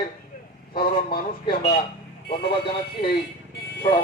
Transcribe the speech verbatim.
সাধারণ মানুষকে আমরা ধন্যবাদ জানাচ্ছি এই